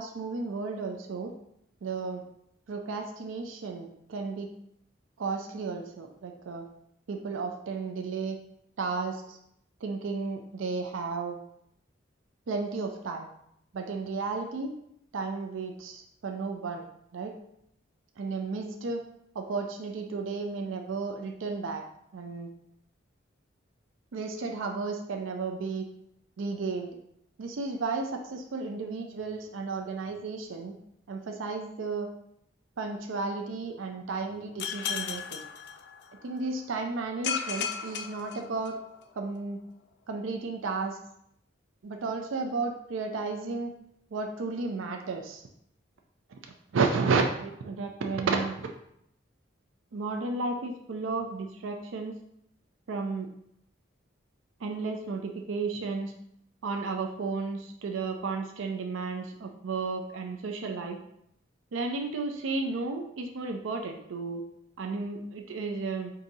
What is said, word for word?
fast moving world also, the procrastination can be costly also. Like uh, people often delay tasks thinking they have plenty of time, but in reality time waits for no one, right? And a missed opportunity today may never return back, and wasted hours can never be regained. This is why successful individuals and organizations emphasize the punctuality and timely decision making. I think this time management is not about com- completing tasks but also about prioritizing what truly matters. That when modern life is full of distractions from endless notifications on our phones to the constant demands of work and social life, learning to say no is more important to un- it is um,